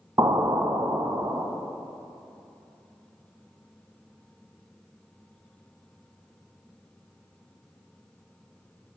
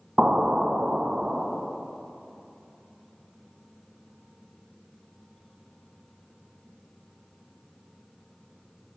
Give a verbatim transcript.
(no speech)